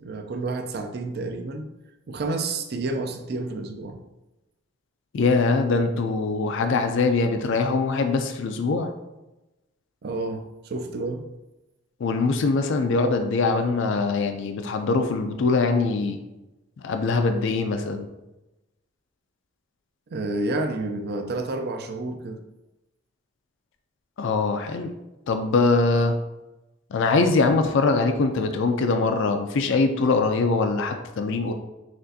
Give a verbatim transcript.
بيبقى كل واحد ساعتين تقريبا، وخمس أيام أو ست أيام في الأسبوع. يا ده انتوا حاجة عذاب، يا بتريحوا يوم واحد بس في الأسبوع؟ اه شفت بقى. والموسم مثلا بيقعد قد إيه عبال ما يعني بتحضروا في البطولة يعني؟ قبلها بقد إيه مثلا؟ آه، يعني بيبقى تلات أربع شهور كده. اه حلو. طب آه، أنا عايز يا عم أتفرج عليك وأنت بتعوم كده مرة، مفيش أي بطولة قريبة ولا حتى تمرين؟